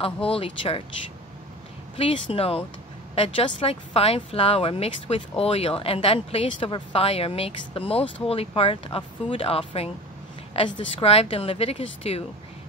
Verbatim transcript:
a holy church. Please note that just like fine flour mixed with oil and then placed over fire makes the most holy part of food offering, as described in Leviticus two,